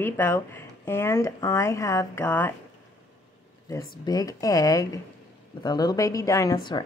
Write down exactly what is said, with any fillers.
Depot, and I have got this big egg with a little baby dinosaur